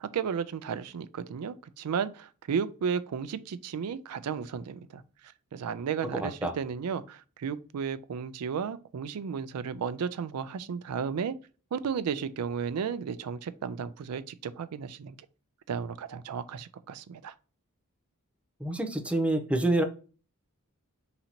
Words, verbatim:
학교별로 좀 다를 수는 있거든요. 그치만 교육부의 공식 지침이 가장 우선됩니다. 그래서 안내가 그럴 것 다르실 같다. 때는요. 교육부의 공지와 공식 문서를 먼저 참고하신 다음에 혼동이 되실 경우에는 네 정책 담당 부서에 직접 확인하시는 게 그다음으로 가장 정확하실 것 같습니다. 공식 지침이 기준이라